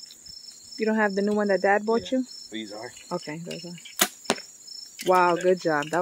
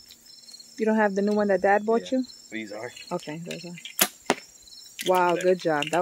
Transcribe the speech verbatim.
You don't have the new one that Dad bought yeah, you? These are. Okay, those are. Wow, good job. That